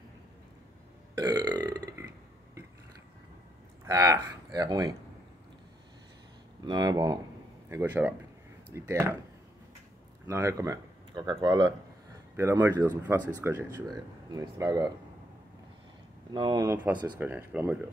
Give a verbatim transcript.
Ah, é ruim. Não é bom. Igual xarope de terra. Não recomendo. Coca-Cola, pelo amor de Deus, não faça isso com a gente, velho. Não estraga. Não, não faça isso com a gente, pelo amor de Deus.